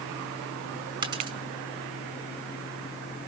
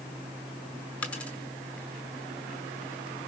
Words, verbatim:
(no speech)